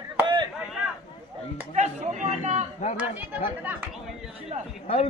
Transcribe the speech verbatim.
Hai